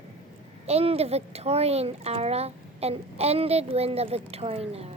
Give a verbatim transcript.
in the Victorian era and ended when the Victorian era.